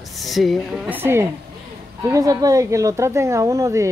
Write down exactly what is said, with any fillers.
Sí, sí. Fíjese pues que lo traten a uno de